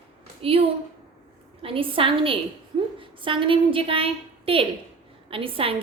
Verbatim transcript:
You. आणि सांगणे, सांगणे म्हणजे काय टेल. आणि सांग